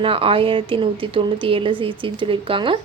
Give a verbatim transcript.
ஆயிரத்தி நூற்றி தொண்ணூற்றி ஏழு சிசின்னு சொல்லியிருக்காங்க.